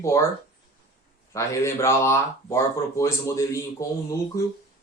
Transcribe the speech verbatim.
Bohr. Para relembrar lá, Bohr propôs o modelinho com um núcleo